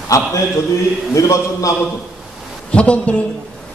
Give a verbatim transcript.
আপনি যদি নির্বাচন না হতো স্বতন্ত্র